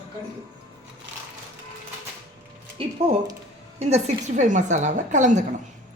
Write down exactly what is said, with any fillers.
இப்போது இந்த sixty five மசாலாவை கலந்துக்கணும்.